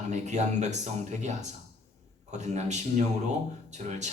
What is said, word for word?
하나님의 귀한 백성 되게 하사 거듭남 심령으로 주를